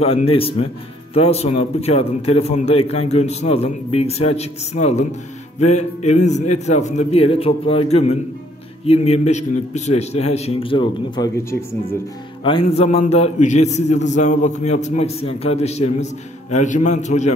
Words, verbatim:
anne ismi. Daha sonra bu kağıdın telefonda ekran görüntüsünü alın, bilgisayar çıktısını alın ve evinizin etrafında bir yere toprağa gömün. yirmi yirmi beş günlük bir süreçte her şeyin güzel olduğunu fark edeceksinizdir. Aynı zamanda ücretsiz yıldızlarma bakımı yaptırmak isteyen kardeşlerimiz Ercüment Hocam